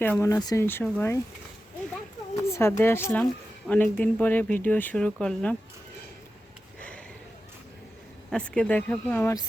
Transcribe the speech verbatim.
কেমন আছেন সবাই? ছাদে আসলাম, অনেক দিন পরে ভিডিও শুরু করলাম। আজকে দেখাবো আমার